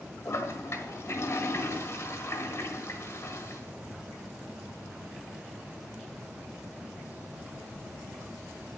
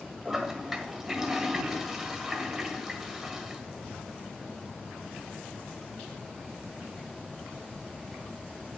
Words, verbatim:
(no speech)